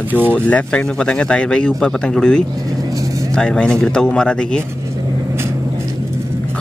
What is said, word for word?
जो left side में पतंग है ताहिर भाई के ऊपर पतंग जुड़ी हुई, ताहिर भाई ने गिरता हुआ मारा, देखिए।